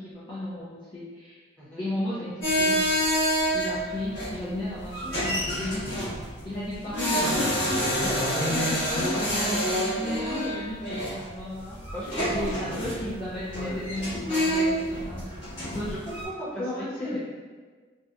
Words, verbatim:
Mes copains non, c'est Mmh mh. et mon beau, ça a été terrible. Il a appris, il a donné l'information, il avait des histoires. Il n'avait pas mais OK. c'est un truc qui nous avait traumatisés, nous, heu, moi je comprends ton Parce que peur, hein, c'est